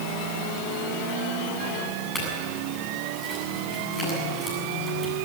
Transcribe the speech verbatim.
(no speech)